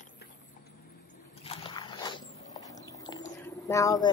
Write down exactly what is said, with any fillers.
Now that